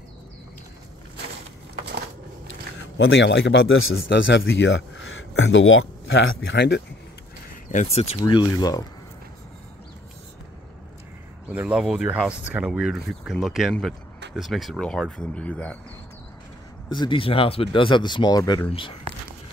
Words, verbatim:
One thing I like about this is it does have the uh, the walk path behind it, and it sits really low. When they're level with your house, it's kind of weird when people can look in, but this makes it real hard for them to do that. This is a decent house, but it does have the smaller bedrooms.